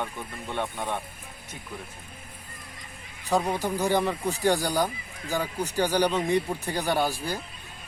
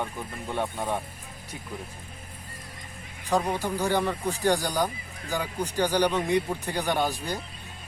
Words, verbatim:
করবেন বলে আপনারা ঠিক করেছেন? সর্বপ্রথম ধরে আমার কুষ্টিয়া জেলা, যারা কুষ্টিয়া জেলা এবং মিরপুর থেকে যারা আসবে